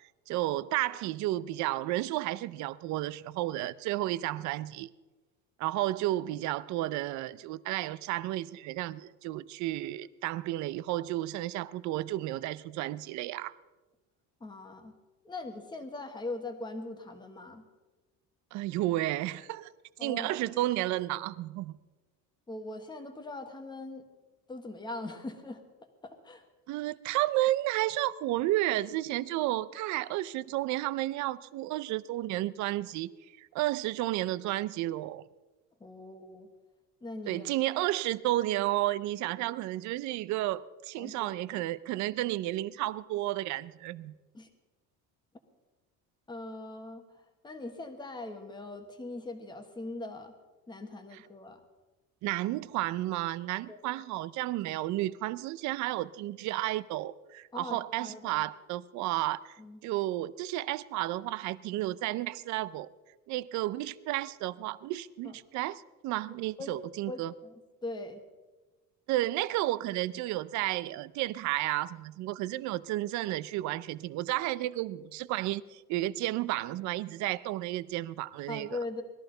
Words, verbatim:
就大体就比较人数还是比较多的时候的最后一张专辑，然后就比较多的，就大概有三位成员这样子就去当兵了，以后就剩下不多，就没有再出专辑了呀。啊，那你现在还有在关注他们吗？啊，有哎，今年二十周年了呢。我我现在都不知道他们都怎么样了。呃，他们还算活跃，之前就他还二十周年，他们要出二十周年专辑，二十周年的专辑咯。哦，那你对，今年二十周年哦，你想象可能就是一个青少年，可能可能跟你年龄差不多的感觉。呃，那你现在有没有听一些比较新的男团的歌？男团嘛，男团好像没有，女团之前还有听 G IDOL， 然后 aespa 的话，就这些 aespa 的话还停留在 Next Level， 那个 Which Place 的话 ，Which Which Place 是吗？那一首金歌，对，对，那个我可能就有在呃电台啊什么听过，可是没有真正的去完全听。我知道他的那个舞是关于有一个肩膀是吧，一直在动那个肩膀的那个。对对